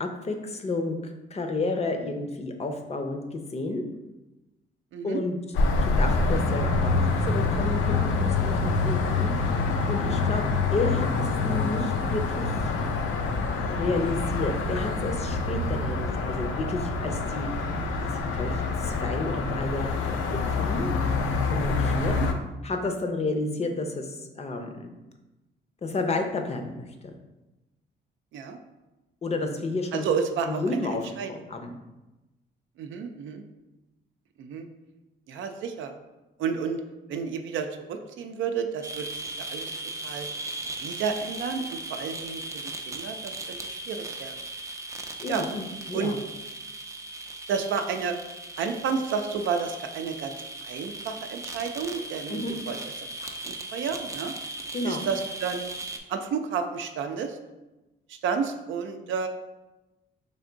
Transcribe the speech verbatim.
Abwechslung, Karriere irgendwie aufbauend gesehen Mhm. und gedacht, dass er auch zurückkommen wird aus diesem Frieden. Und ich glaube, er hat es nicht wirklich realisiert. Er hat es erst später realisiert, also wirklich als die als ich glaube ich zwei oder drei Jahre alt waren, so mit vier, hat er's dann realisiert, dass es ähm, dass er weiterbleiben möchte. Ja. Oder dass wir hier schon Also, es war auch Volumen eine aufgebaut Entscheidung. haben. Mhm, mhm. Mhm. Ja, sicher. Und und wenn ihr wieder zurückziehen würdet, das würde sich ja alles total wieder ändern und vor allen Dingen für die Kinder, das könnte schwierig werden. Ja, Ja, und ja. das war eine anfangs sagst du, war das ga eine ganz einfache Entscheidung, denn du Mhm. wolltest das Abenteuer, ne? Bis Genau. dass du dann am Flughafen standest standst und, äh